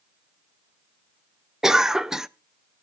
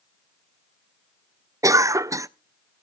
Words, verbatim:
(no speech)